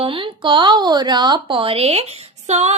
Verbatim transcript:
ক ও র পরে স